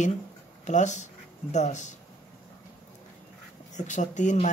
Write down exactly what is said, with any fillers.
तीन प्लस दस, एक सौ तीन